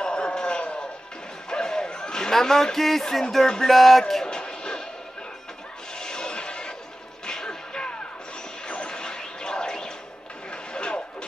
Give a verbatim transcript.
Tu m'as manqué, Cinderblock.